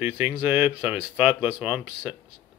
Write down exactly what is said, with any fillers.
Two things. Uh, some is fat, less one percent.